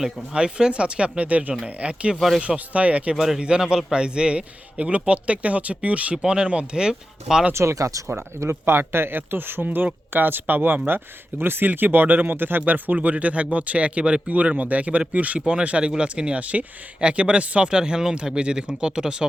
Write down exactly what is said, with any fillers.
Hi friends, আজকে আপনাদের জন্য একেবারে সস্তায় একেবারে রিজনেবল প্রাইসে এগুলো প্রত্যেকটা হচ্ছে পিওর শিপনের মধ্যে পারাচল কাজ করা। এগুলো পাড়টা এত সুন্দর কাজ পাবো আমরা। এগুলো সিল্কি বর্ডারের মধ্যে থাকবে আর ফুল বডিতে থাকবে হচ্ছে একেবারে পিওরের মধ্যে। একেবারে পিওর শিপনের শাড়িগুলো আজকে নিয়ে আসছি, একেবারে সফট আর হ্যান্ডলুম থাকবে। যে দেখুন কতটা সফট